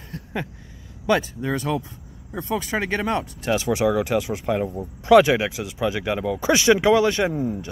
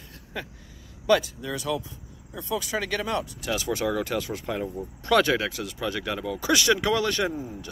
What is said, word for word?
But there is hope. There are folks trying to get him out. Task Force Argo, Task Force Pineapple, Project Exodus, Project Dynamo, Christian Coalition.